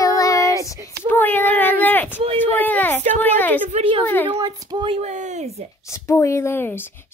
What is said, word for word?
Spoilers! Spoiler alert! Spoilers! Stop watching the video if you don't want spoilers! Spoilers!